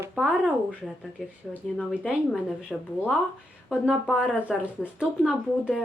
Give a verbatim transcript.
Пара вже, так як сьогодні новий день, в мене вже була одна пара, зараз наступна буде.